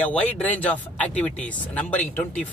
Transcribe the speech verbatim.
A wide range of activities numbering twenty